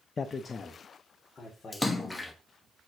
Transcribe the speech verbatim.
Chapter ten. I fight Paul.